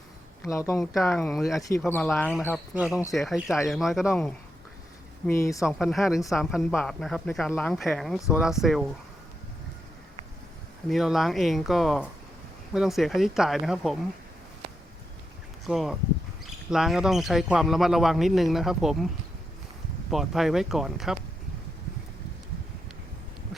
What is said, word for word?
เราต้องจ้างมืออาชีพเข้ามาล้างนะครับเราต้องเสียค่าใช้จ่ายอย่างน้อยก็ต้องมี สองพันห้าร้อย ถึง สามพัน บาทนะครับในการล้างแผงโซลาร์เซลล์อันนี้เราล้างเองก็ไม่ต้องเสียค่าใช้จ่ายนะครับผมก็ล้างก็ต้องใช้ความระมัดระวังนิดนึงนะครับผมปลอดภัยไว้ก่อนครับ